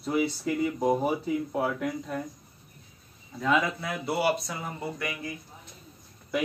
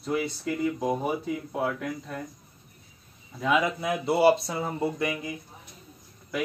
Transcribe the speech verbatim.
जो इसके लिए बहुत ही इम्पोर्टेंट है। ध्यान रखना है, दो ऑप्शनल हम बुक देंगे।